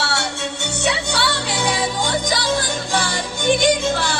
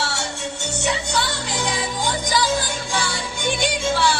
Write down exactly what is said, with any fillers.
Şefameler, o çalın var, dilin var.